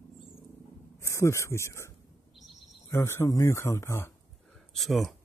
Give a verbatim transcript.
flip switches whenever something new comes by. So